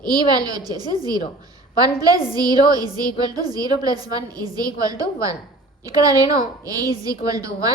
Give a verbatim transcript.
ఈ వాల్యూ వచ్చేసి zero. One plus zero is equal to zero plus one is equal to one. ఇక్కడ నేను ఏ is equal to one